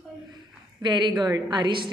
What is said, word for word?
Very good. Arish.